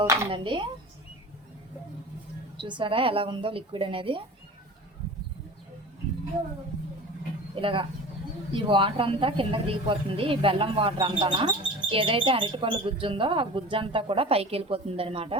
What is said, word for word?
అవుతుందండి. చూసారా ఎలా ఉందో లిక్విడ్ అనేది. ఇలాగా ఈ వాటర్ అంతా కిందకి దిగిపోతుంది. ఈ బెల్లం వాటర్ అంతానా ఏదైతే అరటిపళ్ళు గుజ్జు ఉందో ఆ గుజ్జు అంతా కూడా పైకి వెళ్ళిపోతుంది అనమాట.